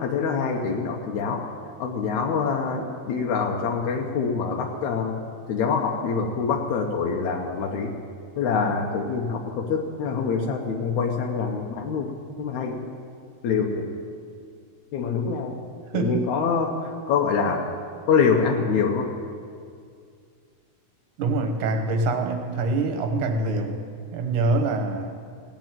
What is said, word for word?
À, thế là hai quyển đó thầy giáo. Ông thầy giáo uh, đi vào trong cái khu mà bắt uh, thầy giáo học đi vào khu bắt uh, tội làm ma túy. Thế là tự nhiên học công thức, không hiểu sao thì quay sang làm hẳn luôn, nhưng mà hay liều. Nhưng mà đúng nhau, tự nhiên có có gọi là có liều ăn được nhiều luôn. Đúng rồi, càng về sau em thấy ổng càng liều. Em nhớ là